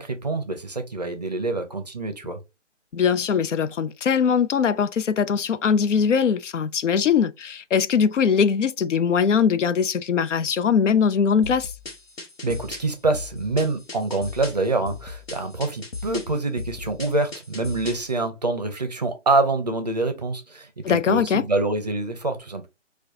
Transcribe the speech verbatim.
réponse, bah, c'est ça qui va aider l'élève à continuer, tu vois? Bien sûr, mais ça doit prendre tellement de temps d'apporter cette attention individuelle. Enfin, t'imagines? Est-ce que du coup, il existe des moyens de garder ce climat rassurant même dans une grande classe? Mais écoute, ce qui se passe même en grande classe d'ailleurs, hein, bah, un prof il peut poser des questions ouvertes, même laisser un temps de réflexion avant de demander des réponses. Et puis il peut D'accord, aussi ok. valoriser les efforts, tout simplement.